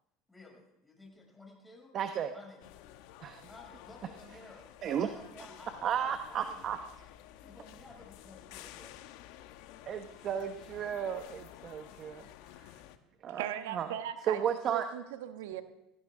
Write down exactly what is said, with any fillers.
Really? You think you're twenty-two? That's right. Honey, look in the mirror. Hey, look. It's so true. It's so true. Uh, Sorry, I'm back. So I what's on to the rear?